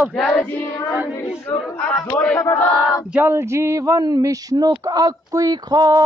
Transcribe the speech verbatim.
जल जीवन मिशनुक अक्कुई खो